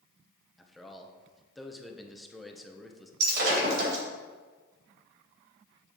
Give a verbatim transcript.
After all, those who had been destroyed so ruthlessly